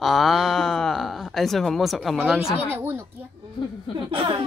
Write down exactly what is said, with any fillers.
Ah, ay, so famoso ka mo lang sa.